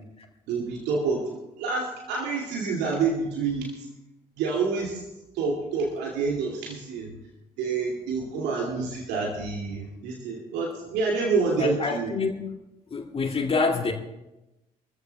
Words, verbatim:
they will be top of last. How many seasons have they been doing it? They are always top top at the end of season. Then they will come and lose it at the this thing. But me, I don't even want Well, them I to. think with, with regards